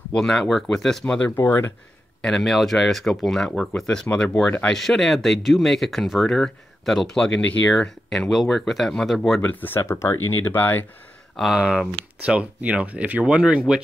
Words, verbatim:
will not work with this motherboard, and a male gyroscope will not work with this motherboard. I should add, they do make a converter that'll plug into here and will work with that motherboard, but it's a separate part you need to buy. Um, so, you know, if you're wondering which